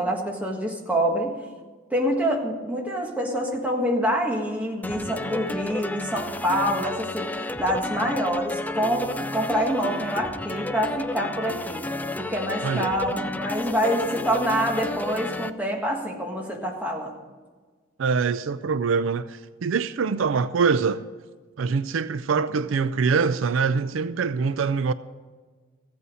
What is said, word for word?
as pessoas descobrem. Tem muita, muitas pessoas que estão vindo daí, de, do Rio, de São Paulo, dessas cidades maiores, com, comprar imóvel aqui para ficar por aqui, porque é mais calmo, mas vai se tornar depois, com o tempo, assim como você está falando. É, esse é o problema, né? E deixa eu perguntar uma coisa, a gente sempre fala, porque eu tenho criança, né? A gente sempre pergunta no negócio